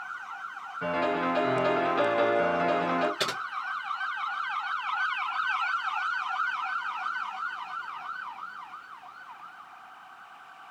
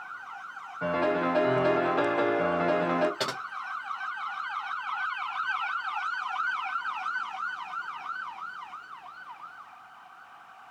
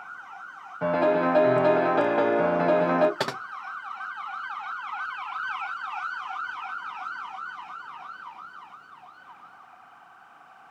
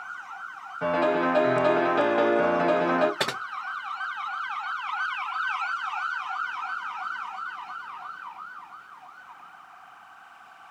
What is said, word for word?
(no speech)